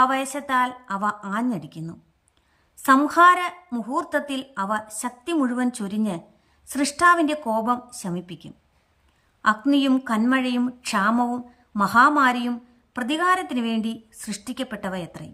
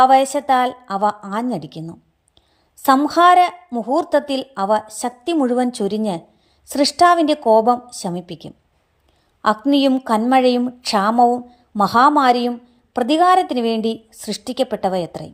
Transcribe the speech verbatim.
ആവേശത്താൽ അവ ആഞ്ഞടിക്കുന്നു. സംഹാര മുഹൂർത്തത്തിൽ അവ ശക്തി മുഴുവൻ ചൊരിഞ്ഞ് സൃഷ്ടാവിൻ്റെ കോപം ശമിപ്പിക്കും. അഗ്നിയും കന്മഴയും ക്ഷാമവും മഹാമാരിയും പ്രതികാരത്തിനു വേണ്ടി സൃഷ്ടിക്കപ്പെട്ടവയത്രേ.